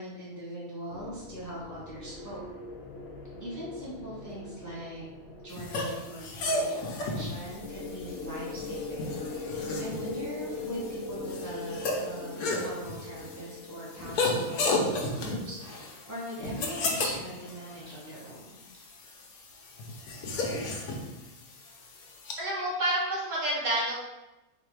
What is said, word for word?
An individual still have others' hope. Even simple things like journaling or physical reflection can be life saving. I wonder when people develop uh, formal therapists or counseling groups, or would everyone just learn to manage on their own? Alam mo, parang mas maganda no